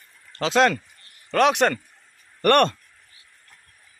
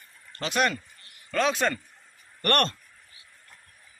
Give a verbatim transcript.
Roxanne! Roxanne! Hello!